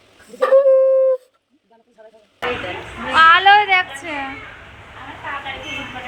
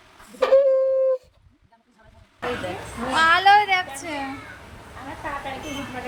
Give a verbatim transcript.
আলো দেখছে।